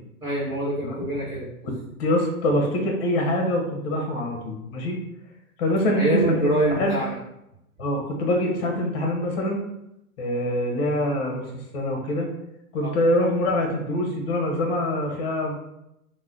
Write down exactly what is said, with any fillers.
ايوه ما هو ده كده كده كده. كنت يا اسطى بفتكر اي حاجه وكنت بفهم على طول ماشي. فمثلا ايه ايام مثلا البرايم الامتحان، بتاعنا. اه كنت باجي ساعه الامتحانات مثلا، آه، ليها نص السنه وكده، كنت اه اروح مراجعه الدروس، يدونا ملزمه فيها